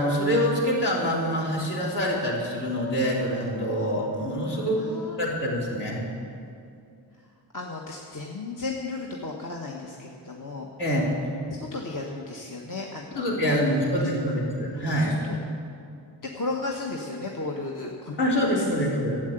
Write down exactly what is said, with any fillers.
それをつけたまんま走らされたりするので、えっと、ものすごくかったですね。あの私全然ルールとかわからないんですけれども、ええ、外でやるんですよね。あの外でやるんです。そうです。はい。で転がすんですよね、ボール。あ、そうです、そうです。